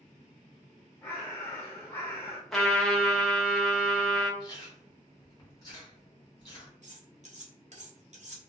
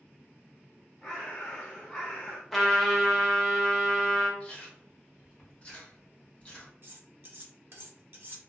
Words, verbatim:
(no speech)